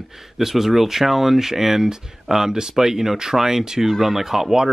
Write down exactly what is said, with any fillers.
This was a real challenge, and um, despite, you know, trying to run like hot water